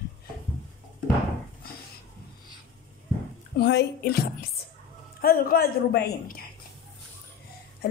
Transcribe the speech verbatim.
وهي الخامس. هذا القاعدة الرباعية بتاعتي.